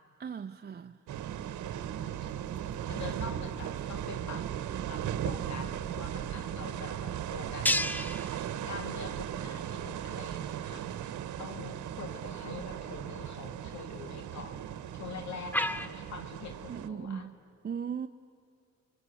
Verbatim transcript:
อาค่ะเดินนอกตึกอะต้องไปปรับปรับโครงการว่าอ่ะเราจะโครงการสร้างเรื่องอะไรต้องควรจะให้มันเป็นเรื่องของช่วยเหลือก่อนช่วงแรกๆมีความคิดเห็นส่วนตัวอืม